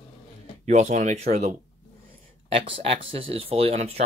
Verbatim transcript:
You also want to make sure the X-axis is fully unobstructed.